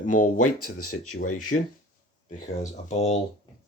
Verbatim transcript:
more weight to the situation, because a ball